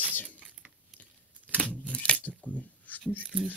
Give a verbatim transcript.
Вот сейчас такой штучки.